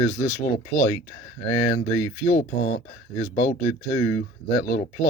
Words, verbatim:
is this little plate, and the fuel pump is bolted to that little plate.